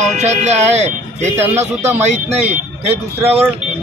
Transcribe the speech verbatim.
वंशातले आहे हे त्यांना सुद्धा माहीत नाही, हे दुसऱ्यावर